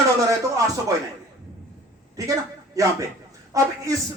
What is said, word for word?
Dollar है तो आठ सौ कॉइन आएंगे, ठीक है ना। यहां पे अब इस